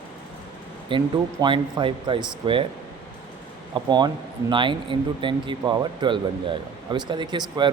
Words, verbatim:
Into point five का square upon nine into ten की power twelve बन जाएगा। अब इसका देखिए स्क्वायर